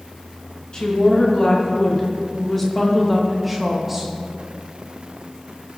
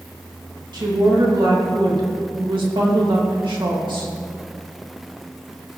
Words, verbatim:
She wore her black hood and was bundled up in shawls.